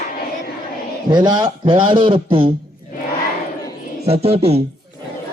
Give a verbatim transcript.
खेळा खेळाडू वृत्ती सचोटी